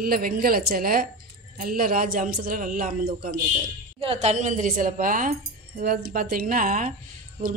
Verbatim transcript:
நல்ல வெங்கல சிலை, நல்ல ராஜ அம்சத்தில் நல்லா அமர்ந்து உட்காந்துருக்காரு. வெங்கல தன்வந்திரி சிலைப்பா. இது பார்த்தீங்கன்னா